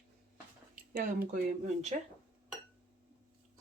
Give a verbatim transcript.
Yağımı koyayım önce.